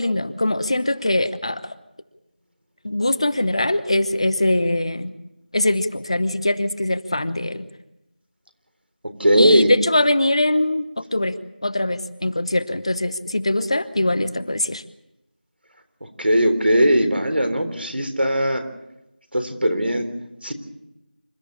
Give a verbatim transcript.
lindo. Como siento que uh, gusto en general es ese, ese disco. O sea, ni siquiera tienes que ser fan de él. Ok. Y de hecho va a venir en octubre, otra vez, en concierto. Entonces, si te gusta, igual esta puedes ir. Ok, ok, vaya, ¿no? Pues sí está está súper bien. Sí,